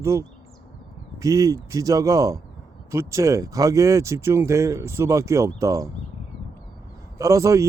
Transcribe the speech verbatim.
비, 비자가 부채, 가계에 집중될 수밖에 없다. 따라서 이